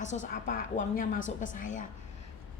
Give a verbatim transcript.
kasus apa uangnya masuk ke saya.